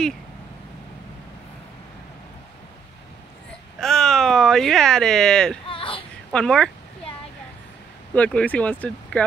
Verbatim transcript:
Oh, you had it. Uh, One more? Yeah, I guess. Look, Lucy wants to grab